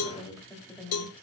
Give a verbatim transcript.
Sa ganun.